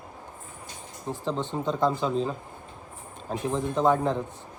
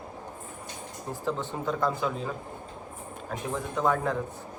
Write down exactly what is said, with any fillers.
नुसतं बसून तर काम चालू आहे ना, आणि ते वजन तर वाढणारच.